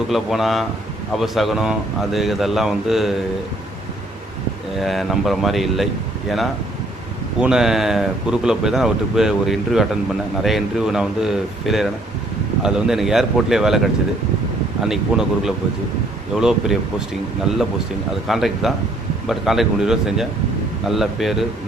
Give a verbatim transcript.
அதுக்குள்ளே போனால் அபசகனம் அது இதெல்லாம் வந்து நம்புகிற மாதிரி இல்லை. ஏன்னா பூனை குறுக்குள்ளே போய் தான் நான் விட்டு போய் ஒரு இன்டர்வியூ அட்டன் பண்ணேன். நிறைய இன்டர்வியூ நான் வந்து ஃபெயிலியர் ஆனேன். அதில் வந்து எனக்கு ஏர்போர்ட்லேயே வேலை கிடச்சிது. அன்றைக்கி பூனை குறுக்குள்ளே போச்சு. எவ்வளோ பெரிய போஸ்டிங், நல்ல போஸ்டிங். அது கான்ட்ராக்ட் தான், பட் கான்ட்ராக்ட் முடிவு செஞ்சேன். நல்ல பேர்.